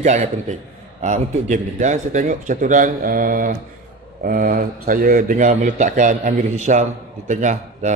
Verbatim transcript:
Tiga yang penting uh, untuk game ni. Dan saya tengok percaturan uh, uh, saya dengan meletakkan Amir Hisham di tengah dan